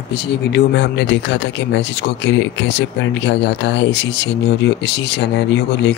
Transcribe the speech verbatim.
पिछली वीडियो में हमने देखा था कि मैसेज को कैसे प्रिंट किया जाता है। इसी सिनेरियो इसी सिनेरियो को लेकर